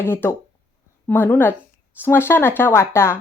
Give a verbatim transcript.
घेतो. म्हणूनच स्मशानाच्या वाटा